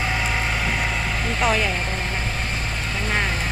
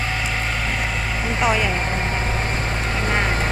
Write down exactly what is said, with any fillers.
มันตอใหญ่ตรงนั้นข้างหน้านะ